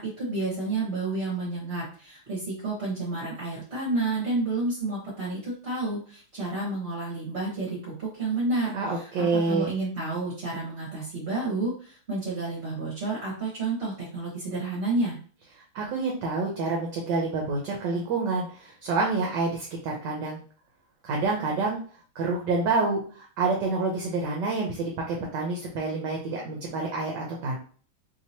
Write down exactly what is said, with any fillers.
itu biasanya bau yang menyengat, risiko pencemaran air tanah, dan belum semua petani itu tahu cara mengolah limbah jadi pupuk yang benar. Ah, oke. Apa kamu ingin tahu cara mengatasi bau, mencegah limbah bocor, atau contoh teknologi sederhananya? Aku ingin tahu cara mencegah limbah bocor ke lingkungan. Soalnya air di sekitar kandang kadang-kadang keruh dan bau. Ada teknologi sederhana yang bisa dipakai petani supaya limbahnya tidak mencemari air atau tanah.